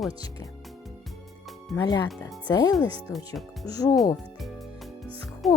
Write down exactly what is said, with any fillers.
листочки. Малята, цей листочок жовтий.